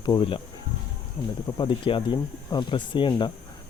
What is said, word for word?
പോവില്ല. എന്നിട്ടിപ്പോൾ പതുക്കെ അധികം പ്രസ് ചെയ്യണ്ട,